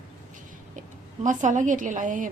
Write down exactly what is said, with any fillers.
मसाला घेतलेला आहे.